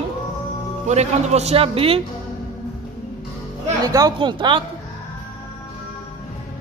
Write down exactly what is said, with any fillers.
Porém, quando você abrir, ligar o contato,